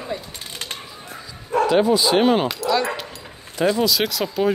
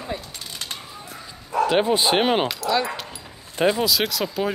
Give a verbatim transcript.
Até você, mano. Até você com essa porra.